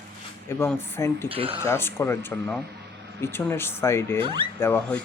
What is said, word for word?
এবং ফ্যানটিকে চার্জ করার জন্য পিছনের সাইডে দেওয়া হয়েছে।